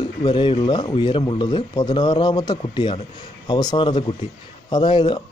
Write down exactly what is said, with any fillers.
വരെയുള്ള ഉയരമുള്ളത് പതിനാറാമത്തെ കുട്ടിയാണ്, അവസാനത്തെ കുട്ടി. അതായത്